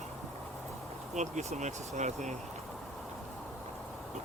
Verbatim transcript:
Want to get some exercise in.